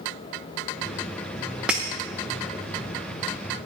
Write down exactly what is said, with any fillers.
(no speech)